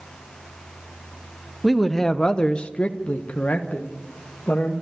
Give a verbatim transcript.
We would have others strictly corrected, but our